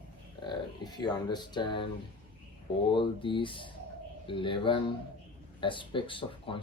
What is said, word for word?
Uh, if you understand all these eleven aspects of consciousness,